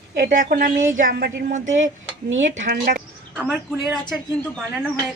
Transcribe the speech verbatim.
এটা এখন আমি এই জামবাটির মধ্যে নিয়ে ঠান্ডা। আমার কুলের আচার কিন্তু বানানো হয়ে